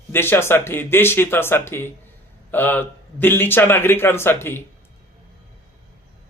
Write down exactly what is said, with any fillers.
देशासाठी, देशहितासाठी, दिल्लीच्या नागरिकांसाठी